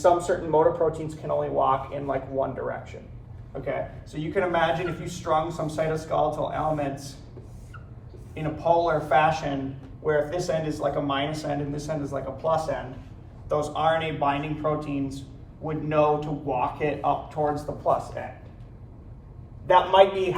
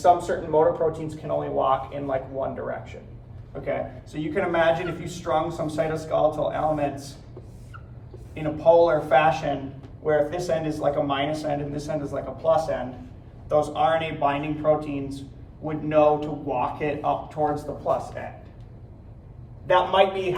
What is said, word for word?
some certain motor proteins can only walk in like one direction. Okay, so you can imagine if you strung some cytoskeletal elements in a polar fashion, where if this end is like a minus end and this end is like a plus end, those R N A binding proteins would know to walk it up towards the plus end. That might be